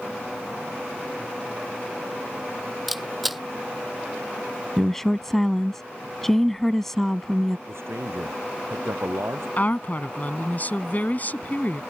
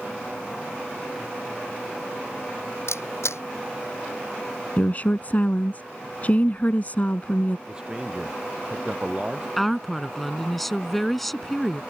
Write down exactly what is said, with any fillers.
Through a short silence, Jane heard a sob from the... The stranger picked up a large... Our part of London is so very superior.